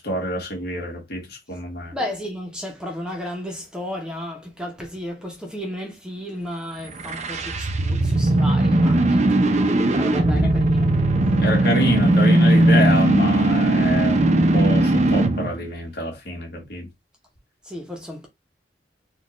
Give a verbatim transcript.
storia da seguire, capito? Secondo me. Beh sì, non c'è proprio una grande storia, più che altro sì, è questo film nel film e fa un po' di excursus vari, ma dai, era carino. Era carina, carina l'idea, ma è un po' soppopera diventa alla fine, capito? Sì, forse un po'.